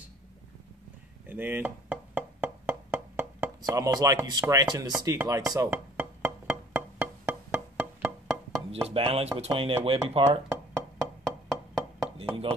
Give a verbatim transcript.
And then it's almost like you scratching the stick like so. You just balance between that webby part. Then you go